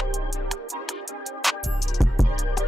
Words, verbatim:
(no speech)